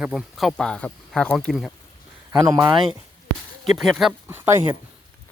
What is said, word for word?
ครับผมเข้าป่าครับหาของกินครับหาหน่อไม้เก็บเห็ดครับใต้เห็ด